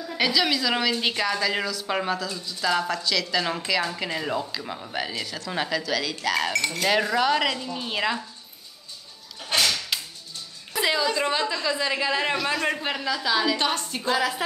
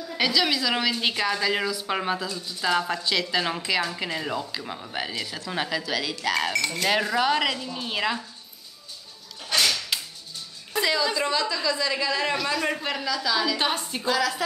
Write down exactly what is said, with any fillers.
E già mi sono vendicata, gliel'ho spalmata su tutta la faccetta, nonché anche nell'occhio, ma vabbè, è stata una casualità, un errore di mira. Se ho trovato cosa regalare a Manuel per Natale. Fantastico! Ora,